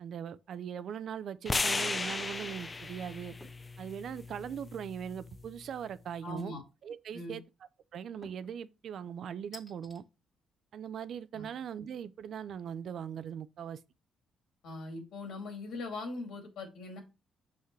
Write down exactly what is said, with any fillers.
அந்த அது எவ்வளோ நாள் வச்சிருக்காங்க என்னன்னு கூட எனக்கு தெரியாது. அது வேணா அது கலந்து விட்டுருவாய்ங்க வேணுங்க. இப்ப புதுசா வர காயும், ஆமா. கை கை ம். சேர்த்து கலந்து விட்டுருவாய்ங்க. நம்ம எத எப்படி வாங்குவோமோ அள்ளி தான் போடுவோம். அந்த மாரி ஆ. இருக்கனால நான் வந்து இப்படிதான் நாங்க வந்து வாங்குறது முக்காவாசி. ஆ இப்போ நம்ம இதுல வாங்கும்போது பார்த்தீங்கன்னா